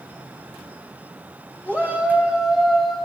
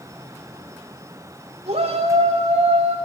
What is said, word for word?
(no speech)